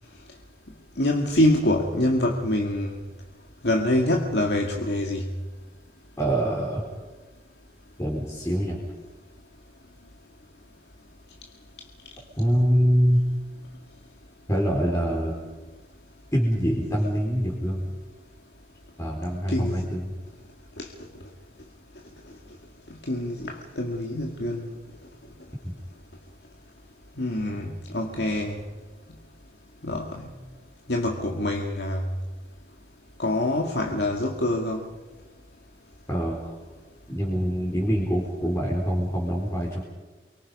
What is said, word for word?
Nhân phim của nhân vật mình gần đây nhất là về chủ đề gì? Ờ, đợi một xíu nha. Ừm, Thể loại là kinh dị tâm lý giật gân vào năm hai không hai tư. Kinh dị tâm lý giật gân. Hmm, ok. Rồi. Nhân vật của mình à, có phải là Joker không? Ờ, nhưng diễn viên của của bạn không không đóng vai trong